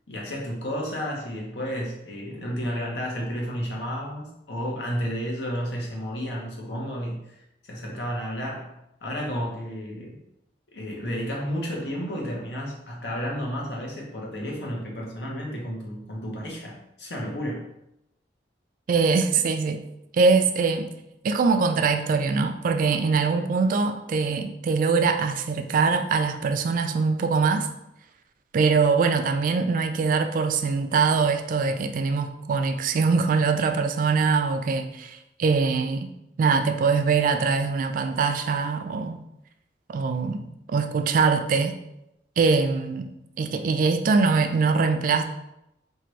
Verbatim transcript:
y hacías tus cosas y después eh, de última levantabas el teléfono y llamabas, o antes de eso, no sé, se movían, supongo, y se acercaban a hablar. Ahora como que eh, dedicas mucho tiempo y terminás hasta hablando más a veces por teléfono que personalmente con tu, con tu pareja. Es una locura. Eh, sí, sí. Es, eh, es como contradictorio, ¿no? Porque en algún punto te, te logra acercar a las personas un poco más, pero bueno, también no hay que dar por sentado esto de que tenemos conexión con la otra persona o que, eh, nada, te podés ver a través de una pantalla o, o- o escucharte. eh, y que, y que esto no, no reemplaza